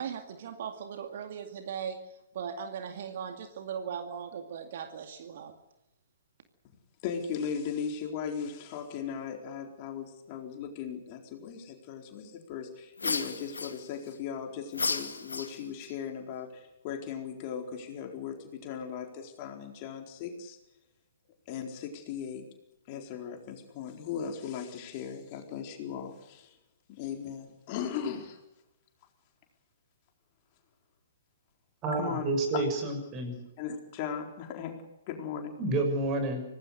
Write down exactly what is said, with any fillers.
I have to jump off a little earlier today, but I'm going to hang on just a little while longer, but God bless you all. Thank you, Lady Denisha. While you were talking, I, I, I was I was looking, I said, where's that verse? Where's that verse? Anyway, just for the sake of y'all, just in case what she was sharing about where can we go, because you have the words of eternal life that's found in John six and sixty-eight as a reference point. Who else would like to share it? God bless you all. Amen. I want to say something. And John, good morning. Good morning.